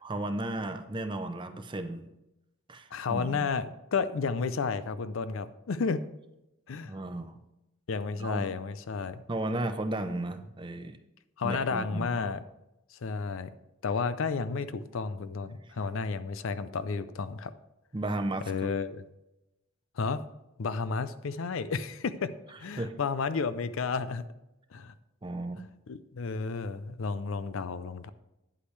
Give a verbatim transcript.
ฮาวาน่าแน่นอนล้านเปอร์เซ็นต์อ๋อฮาวาน่าก็ยังไม่ใช่ครับคุณต้นครับ อ่า ยังไม่ใช่ฮาวยังไม่ใช่ฮาวาน่าเขาดังนะไอฮาวาน่าดังแบ็คพิงมากใช่แต่ว่าก็ยังไม่ถูกต้องคุณต้นฮาวาน่ายังไม่ใช่คำตอบที่ถูกต้องครับบาฮามัเอสครับอฮะบาฮามัสไม่ใช่ เอบาฮามัสอยู่อเมริกา อ๋อ เออลองลองเดาลองเดา